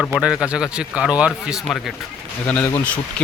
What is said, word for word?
বর্ডারের কাছাকাছি কারওয়ার fish market. এখানে দেখুন শুটকি